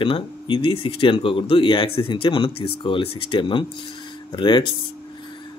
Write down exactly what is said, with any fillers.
ఓకేనా. ఇది సిక్స్టీ అనుకోకూడదు, ఈ యాక్సిస్ నుంచే మనం తీసుకోవాలి సిక్స్టీ ఎంఎం. రెడ్స్